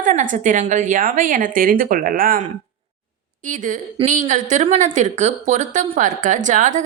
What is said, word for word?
நட்சத்திரங்கள் யாவை என தெரிந்து கொள்ளலாம். இது நீங்கள் திருமணத்திற்கு பொருத்தம் பார்க்க ஜாதக